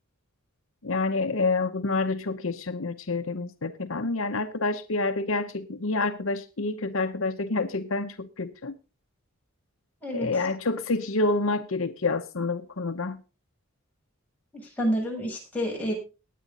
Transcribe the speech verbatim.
Yani e, bunlar da çok yaşanıyor çevremizde falan. Yani arkadaş bir yerde gerçekten iyi arkadaş, iyi kötü arkadaş da gerçekten çok kötü. E, Evet. yani çok seçici olmak gerekiyor aslında bu konuda. Sanırım işte